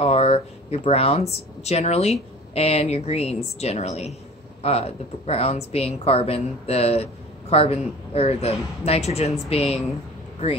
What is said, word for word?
are your browns generally and your greens generally. Uh, the browns being carbon, the carbon or the nitrogens being green.